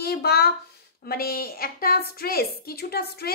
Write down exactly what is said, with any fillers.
বা মানে একটা স্ট্রেস, কিছুটা স্ট্রেস